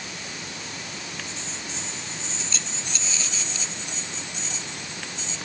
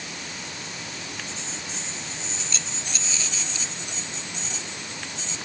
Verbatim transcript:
(no speech)